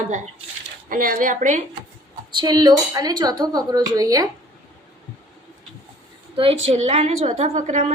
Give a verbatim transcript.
આભાર. અને હવે આપણે છેલ્લો અને ચોથો ફકરો જોઈએ. તો એ છેલ્લા અને ચોથા ફકરામાં